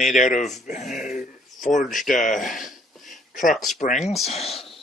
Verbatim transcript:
made out of uh, forged uh, truck springs.